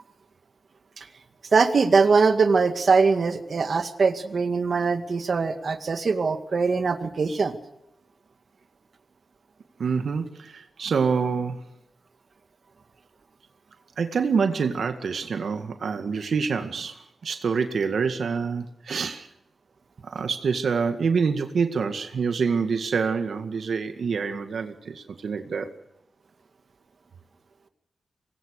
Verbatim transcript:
Exactly, that's one of the most exciting is- aspects, bringing modernity so accessible, creating applications. Hmm. So I can imagine artists, you know, and musicians, storytellers, and as this uh, even educators using this, uh, you know, this uh, A I modality, something like that.